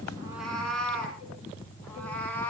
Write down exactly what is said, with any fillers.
(no speech)